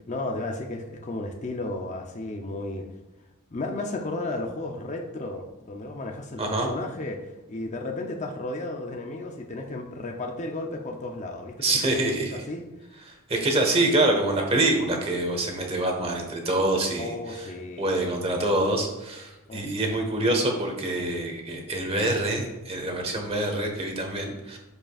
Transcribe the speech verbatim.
No, te iba a decir que es, es como un estilo así muy... Me, me hace acordar a los juegos retro, donde vos manejás el Ajá. personaje y de repente estás rodeado de enemigos y tenés que repartir golpes por todos lados. ¿Viste que es un estilo Sí. así? Es que es así, claro, como en las películas, que vos se mete Batman entre todos y Oh, puede sí. contra todos. Y, y es muy curioso porque el V R, eh, la versión V R que vi también,